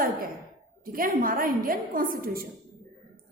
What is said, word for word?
है, ठीक है, हमारा इंडियन कॉन्स्टिट्यूशन।